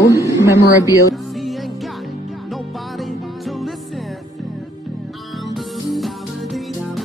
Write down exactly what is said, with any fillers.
memorabilia.